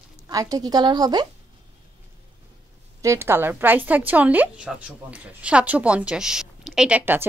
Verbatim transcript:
আরেকটা কি কালার হবে রেড কালার প্রাইস থাকছে অনলি সাতশো পঞ্চাশ এটা একটা আছে